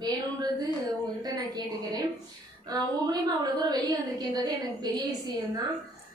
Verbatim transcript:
வேணும்ன்றது உங்ககிட்ட நான் கேட்டுக்கிறேன். உங்க மூலியமா அவ்வளவு தூரம் வெளியே வந்திருக்கின்றது எனக்கு பெரிய விஷயம் தான்.